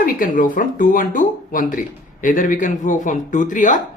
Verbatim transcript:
we can grow from two one to one three. Either we can grow from two three or